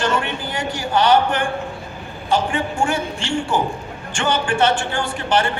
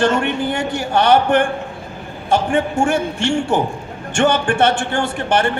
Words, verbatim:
जरूरी नहीं है कि आप अपने पूरे दिन को जो आप बिता चुके हैं उसके बारे में